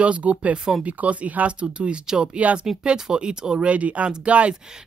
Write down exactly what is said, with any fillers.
just go perform because he has to do his job. He has been paid for it already. And guys,